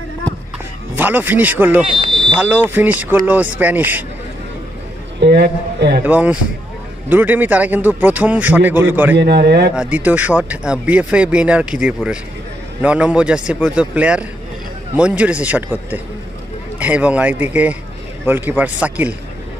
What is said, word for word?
ভালো ফিনিশ করলো ভালো ফিনিশ করলো স্প্যানিশ এবং দুটো টিমই তারা কিন্তু প্রথম শটে গোল করে। দ্বিতীয় শট বিএফএ বিএনআর খিদিরপুরের ন নম্বর জার্সি পরিচিত প্লেয়ার মঞ্জুর এসে শট করতে এবং আরেকদিকে গোলকিপার সাকিল